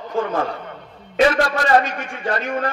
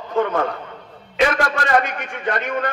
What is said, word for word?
অক্ষরমালা, এর ব্যাপারে আমি কিছু জানিও না।